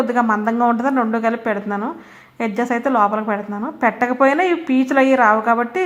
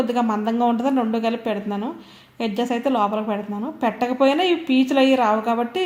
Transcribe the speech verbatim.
కొద్దిగా మందంగా ఉంటుందని రెండు కలిపి పెడుతున్నాను. ఎడ్జెస్ అయితే లోపలికి పెడుతున్నాను. పెట్టకపోయినా ఈ పీచులు అవి రావు కాబట్టి